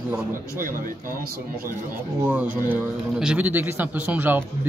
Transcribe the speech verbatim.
Je crois qu'il y en avait un, seulement j'en ai vu un. Ouais, j'en ai, j'en ai. J'ai vu des decklists un peu sombres, genre